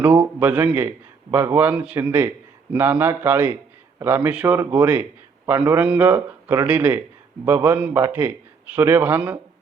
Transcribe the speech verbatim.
लू बजंगे, भगवान शिंदे, नाना काळे, रामेश्वर गोरे, पांडुरंग कर्डिले, बबन बाठे, सूर्यभान